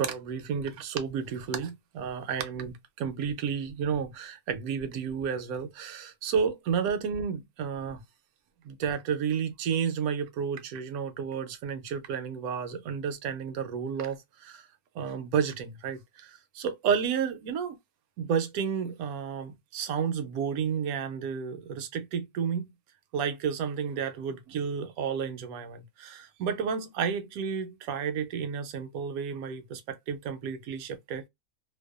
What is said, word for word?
for briefing it so beautifully. Uh, I am completely, you know, agree with you as well. So another thing uh, that really changed my approach, you know, towards financial planning was understanding the role of um, budgeting, right? So earlier, you know, budgeting um, sounds boring and uh, restricted to me, like uh, something that would kill all enjoyment. But once I actually tried it in a simple way, my perspective completely shifted.